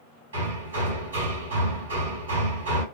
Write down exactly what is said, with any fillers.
(no speech)